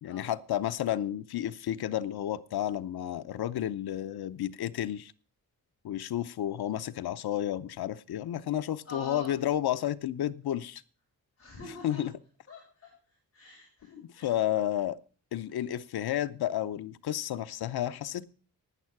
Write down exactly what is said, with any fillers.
يعني حتى مثلا في افيه كده اللي هو بتاع لما الراجل اللي بيتقتل ويشوفه وهو ماسك العصاية ومش عارف ايه، يقول لك انا شفته وهو اه. بيضربه بعصاية البيتبول. فالإفيهات بقى والقصة نفسها حسيت